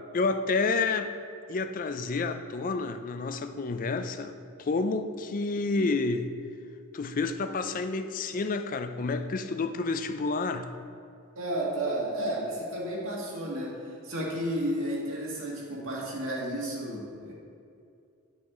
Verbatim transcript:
Eu até ia trazer à tona na nossa conversa como que tu fez pra passar em medicina, cara. Como é que tu estudou pro vestibular? Ah, tá. É, você também passou, né? Só que é interessante compartilhar isso.